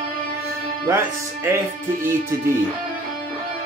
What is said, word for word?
That's F to E to D.